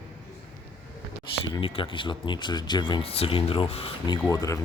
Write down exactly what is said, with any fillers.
Silnik jakiś lotniczy, dziewięć cylindrów, migło drewniane.